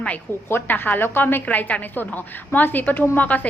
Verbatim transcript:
ใหม่คูคตนะคะแล้วก็ไม่ไกลจากในส่วนของมอศรีปทุมมอเกษ